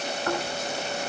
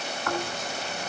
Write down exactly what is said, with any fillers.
(no speech)